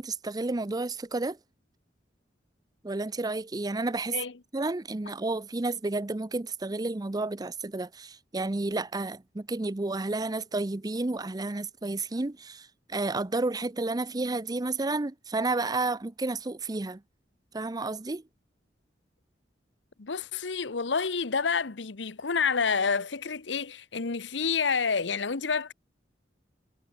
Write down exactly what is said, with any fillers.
تستغل موضوع الثقة ده، ولا انت رأيك ايه؟ يعني انا بحس ازاي؟ مثلا ان اه في ناس بجد ممكن تستغل الموضوع بتاع الثقة ده. يعني لا، ممكن يبقوا اهلها ناس طيبين واهلها ناس كويسين، آه، قدروا الحتة اللي انا فيها دي مثلا، فانا بقى ممكن اسوق فيها. فاهمة قصدي؟ بصي والله ده بقى بي بيكون على فكرة ايه، ان في يعني لو انت بقى